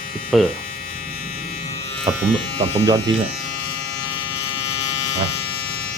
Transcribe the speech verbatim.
ซิปเปอร์ตัดผมตัดผมย้อนทิ้งอ่ะ